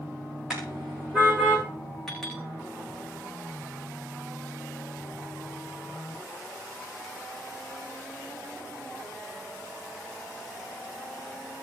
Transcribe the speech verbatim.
(no speech)